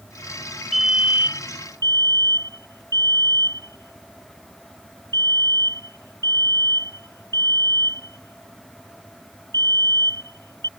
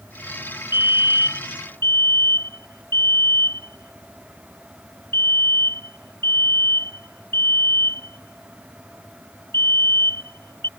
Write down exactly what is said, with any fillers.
(no speech)